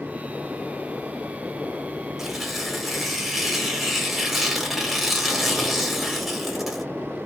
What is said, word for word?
(no speech)